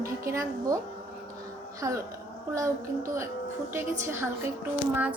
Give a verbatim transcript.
ঢেকে রাখবো। হাল পোলাও কিন্তু ফুটে গেছে, হালকা একটু মাছ